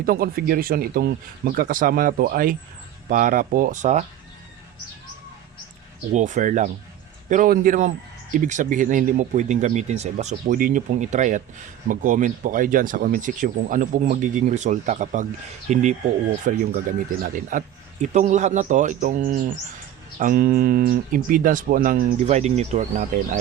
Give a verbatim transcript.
Itong configuration, itong magkakasama na to ay para po sa woofer lang. Pero hindi naman ibig sabihin na hindi mo pwedeng gamitin sa iba. So pwede nyo pong itry at mag-comment po kayo dyan sa comment section kung ano pong magiging resulta kapag hindi po woofer yung gagamitin natin. At itong lahat na to, itong ang impedance po ng dividing network natin ay